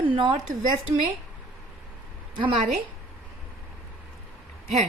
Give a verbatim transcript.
North west में हमारे हैं।